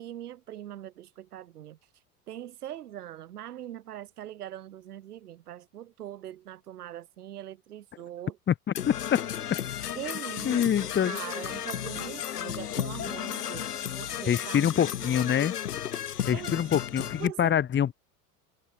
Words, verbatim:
E minha prima, meu Deus, coitadinha, tem seis anos, mas a menina parece que é ligada no duzentos e vinte, parece que botou o dedo na tomada assim, eletrizou. Eita. Respire um pouquinho, né? Respire um pouquinho, fique paradinho